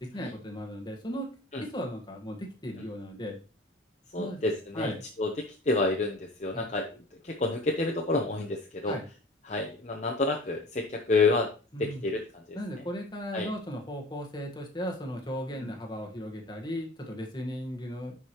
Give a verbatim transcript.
できないことでもあるので、そのうん。基礎はなんかもうできていうん。るようなので、そうでそうですね、はい。一応できてはいるんですよ。なんか、結構抜けてるところも多いんですけど、はい。はい、ま、なんとなく接客はできていうん。るって感じでなので、こすね。れからはい。のその方向性としては、その表現のうん。幅を広げたり、ちょっとレスニングの